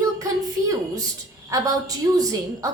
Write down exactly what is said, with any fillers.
You're confused about using a